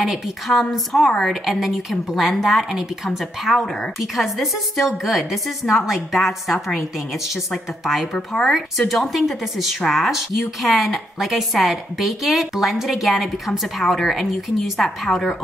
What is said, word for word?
and it becomes hard, and then you can blend that and it becomes a powder, because this is still good. This is not like bad stuff or anything. It's just like the fiber part. So don't think that this is trash. You can, like I said, bake it, blend it again, it becomes a powder, and you can use that powder